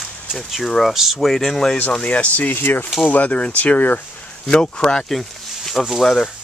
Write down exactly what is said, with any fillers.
Get your uh, suede inlays on the S C here, full leather interior, no cracking of the leather.